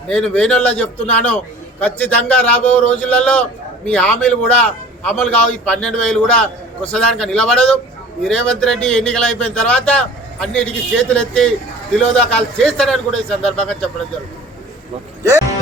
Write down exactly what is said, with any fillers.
నేను వేణోళ్ళ చెప్తున్నాను, ఖచ్చితంగా రాబో రోజులలో మీ హామీలు కూడా అమలు కావు. ఈ పన్నెండు వేలు కూడా కొత్తదానికి నిలబడదు. ఈ రేవంత్ రెడ్డి ఎన్నికలు అయిపోయిన తర్వాత అన్నిటికీ చేతులెత్తి తిలోదకాలు చేస్తారని కూడా ఈ సందర్భంగా చెప్పడం జరుగుతుంది.